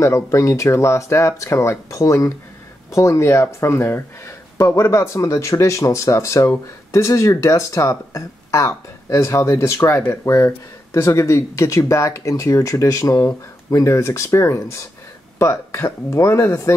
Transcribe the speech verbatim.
That'll bring you to your last app. It's kind of like pulling, pulling the app from there. But what about some of the traditional stuff? So this is your desktop app, is how they describe it, where this will give the, get you back into your traditional Windows experience. But one of the things